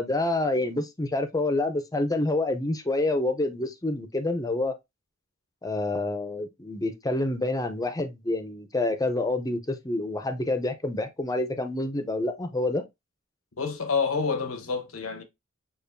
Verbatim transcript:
ده يعني بص مش عارف هو ولا لا، بس هل ده اللي هو قديم شوية وأبيض وأسود وكده، اللي هو آه بيتكلم باين عن واحد يعني ك- كذا قاضي وطفل وحد كده بيحكم بيحكم عليه إذا كان مذنب أو لأ، هو ده؟ بص اه هو ده بالظبط يعني.